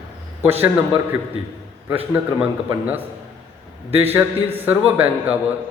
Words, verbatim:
Question number fifty, प्रश्न क्रमांक पन्नास. देशातील सर्व बँकावर